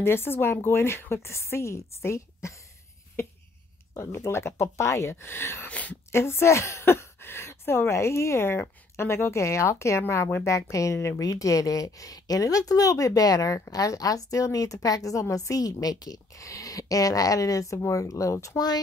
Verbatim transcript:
This is why I'm going with the seeds. See? I'm looking like a papaya. And so, so right here, I'm like, okay, off camera, I went back, painted and redid it. And it looked a little bit better. I, I still need to practice on my seed making. And I added in some more little twine.